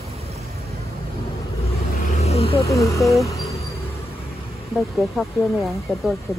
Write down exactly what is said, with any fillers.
Intro to Nike by Kesha Fiona and Pedro.